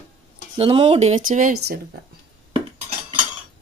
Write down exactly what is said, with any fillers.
ഇതൊന്ന് മൂടി വെച്ച് വേവിച്ചെടുക്കാം.